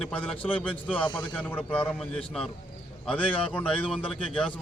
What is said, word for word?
పది లక్షలకు పెంచుతూ ఆ పథకాన్ని కూడా ప్రారంభం చేసినారు. అదే కాకుండా ఐదు వందలకే గ్యాస్